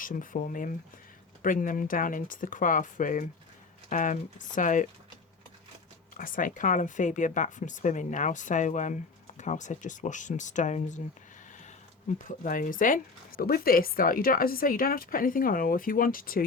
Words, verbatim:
them for me and bring them down into the craft room. Um, so I say Carl and Phoebe are back from swimming now, so um, Carl said just wash some stones and, and put those in. But with this, like, you don't, as I say, you don't have to put anything on, or if you wanted to,